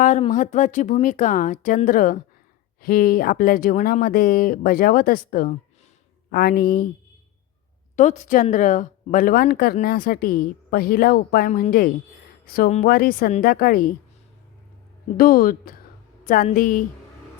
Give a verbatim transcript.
फार महत्त्वाची भूमिका चंद्र हे आपल्या जीवनामध्ये बजावत असतं आणि तोच चंद्र बलवान करण्यासाठी पहिला उपाय म्हणजे सोमवारी संध्याकाळी दूध, चांदी,